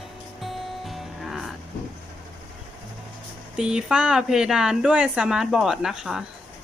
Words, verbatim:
ตีฝ้าเพดานด้วยสมาร์ทบอร์ดนะคะ